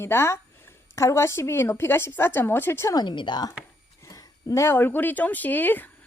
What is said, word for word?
가로가 십이, 높이가 십사 점 오, 칠천 원입니다. 네, 얼굴이 좀씩